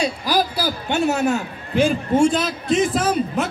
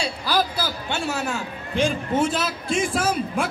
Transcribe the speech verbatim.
आपका बनवाना, फिर पूजा की सम